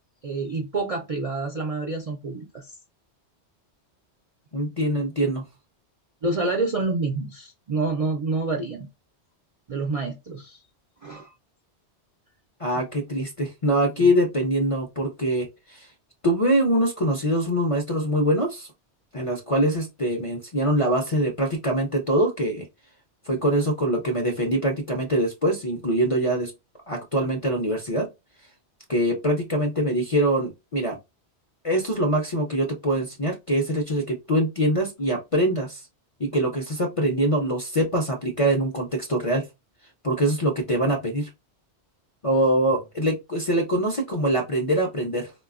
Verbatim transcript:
eh, y pocas privadas, la mayoría son públicas. Entiendo, entiendo. Los salarios son los mismos, no, no, no varían de los maestros. Ah, qué triste. No, aquí dependiendo, porque tuve unos conocidos, unos maestros muy buenos, en las cuales este, me enseñaron la base de prácticamente todo, que fue con eso con lo que me defendí prácticamente después, incluyendo ya des- actualmente la universidad, que prácticamente me dijeron, mira, esto es lo máximo que yo te puedo enseñar, que es el hecho de que tú entiendas y aprendas, y que lo que estés aprendiendo lo sepas aplicar en un contexto real, porque eso es lo que te van a pedir. O le- se le conoce como el aprender a aprender.